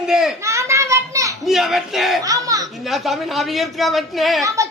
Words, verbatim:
நான் தான் வெட்டினேன். நீ வெட்டின? ஆமா. இந்த சாமி நான் வீரத்துக்கா வெட்டினேன்.